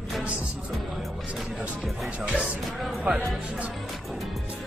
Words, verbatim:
跟实习氛围，我相信都是件非常快乐的事情。